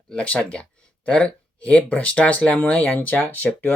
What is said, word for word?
लक्षात घ्या. तर हे भ्रष्ट असल्यामुळे यांच्या शेपटीवर